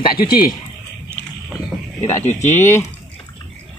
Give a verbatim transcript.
Tak cuci. Kita tak cuci.